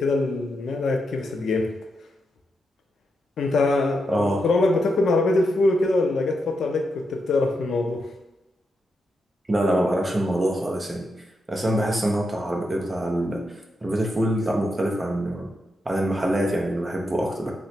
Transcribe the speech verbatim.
كده المعدة كبست جامد. انت طول اه عمرك بتاكل من عربية الفول وكده، ولا جت فترة عليك كنت بتعرف في الموضوع؟ لا لا، ما بعرفش الموضوع خالص يعني. اصلا بحس ان هو بتاع عربية بتاع ال- عربية الفول طعمه مختلف عن عن المحلات يعني، اللي بحبه اكتر.